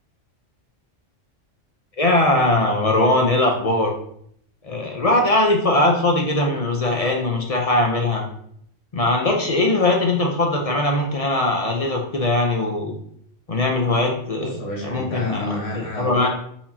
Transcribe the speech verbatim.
يا مروان، ايه الاخبار؟ آه، الواحد قاعد يف- قاعد فاضي كده وزهقان ومش لاقي حاجه اعملها. ما عندكش ايه الهوايات اللي انت بتفضل تعملها؟ ممكن انا اقلدك كده يعني و... ونعمل هوايات بص يا باشا، انت ممكن انا انا تبقى حلوه يعني.